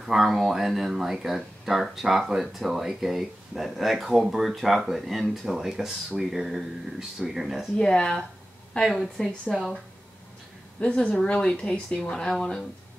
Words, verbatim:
caramel and then like a dark chocolate to like a that, that cold brew chocolate into like a sweeter sweeterness. Yeah, I would say so. This is a really tasty one. I want to